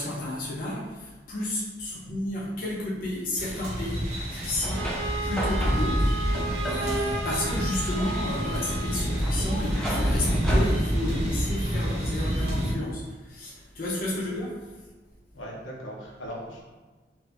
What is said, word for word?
internationale, plus soutenir quelques pays, certains pays puissants plutôt que d'autres, euh, parce que justement, euh, bah, ces pays sont puissants et il faut respecter, il faut laisser faire leurs influences. Tu vois, tu vois ce que je veux dire ? Ouais, d'accord. Alors,